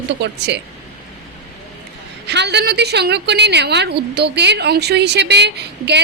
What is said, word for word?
করছে। হালদা নদী সংরক্ষণে নেওয়ার উদ্যোগের অংশ হিসেবে